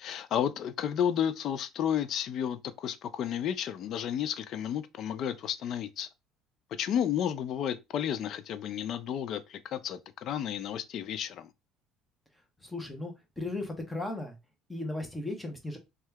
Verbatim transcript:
А вот э, когда удается устроить себе вот такой спокойный вечер, даже несколько минут помогают восстановиться. Почему мозгу бывает полезно хотя бы ненадолго отвлекаться от экрана и новостей вечером? Слушай, ну, перерыв от экрана и новостей вечером снижает